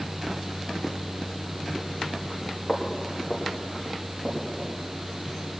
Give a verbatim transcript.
(no speech)